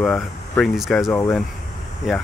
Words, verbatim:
Uh, bring these guys all in. Yeah.